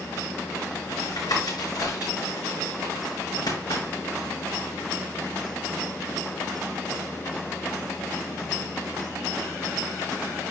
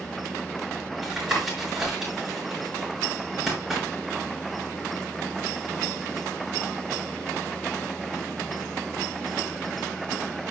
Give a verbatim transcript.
(no speech)